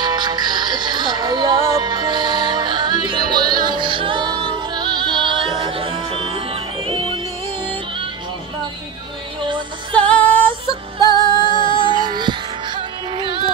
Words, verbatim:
Akala ko ay walang hanggan, ngunit bakit ngayon nasasaktan?